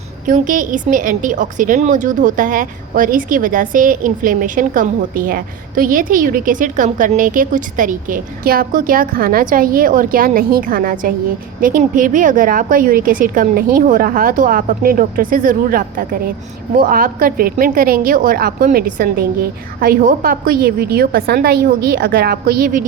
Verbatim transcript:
क्योंकि इसमें एंटीऑक्सीडेंट मौजूद होता है और इसकी वजह से इन्फ्लेमेशन कम होती है। तो ये थे यूरिक एसिड कम करने के कुछ तरीके कि आपको क्या खाना चाहिए और क्या नहीं खाना चाहिए। लेकिन फिर भी अगर आपका यूरिक एसिड कम नहीं हो रहा तो आप अपने डॉक्टर से ज़रूर रब्ता करें, वो आपका ट्रीटमेंट करेंगे और आपको मेडिसिन देंगे। आई होप आपको ये वीडियो पसंद आई होगी। अगर आपको ये वीडियो